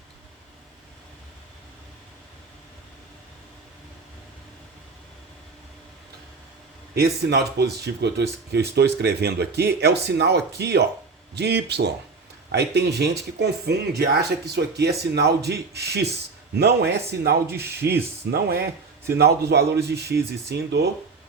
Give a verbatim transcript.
Esse sinal de positivo que eu, tô, que eu estou escrevendo aqui é o sinal aqui, ó, de Y. Aí tem gente que confunde, acha que isso aqui é sinal de X. Não é sinal de X, não é sinal dos valores de X, e sim do